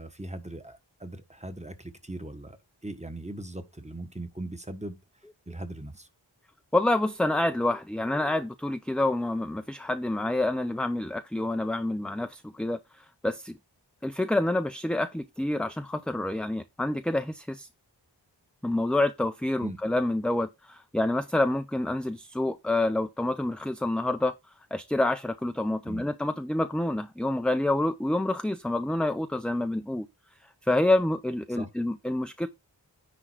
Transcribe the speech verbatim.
في هدر هدر هدر أكل كتير والّا إيه يعني إيه بالضبط اللي ممكن يكون بيسبب الهدر نفسه؟ والله بُص، أنا قاعد لوحدي، يعني أنا قاعد بطولي كده وما ما ما فيش حد معايا، أنا اللي باعمل أكلي وأنا باعمل مع نفسي وكده، بس الفكرة إن أنا باشتري أكل كتير عشان خاطر يعني عندي كده هِس هِس من موضوع التوفير إمم. والكلام من دوّة، يعني مثلًا ممكن أنزل السوق آآ لو الطماطم رخيصة النهارده أشتري عشرة كيلو طماطم، إمم. لإن الطماطم دي مجنونة، يوم غالية و ويوم رخيصة، مجنونة يا قوطة زي ما بنقول. فهي الم ال ال صح. الم المشكلة